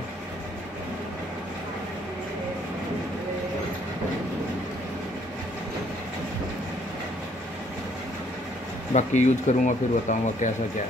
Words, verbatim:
बाकी यूज़ करूँगा फिर बताऊँगा कैसा क्या है।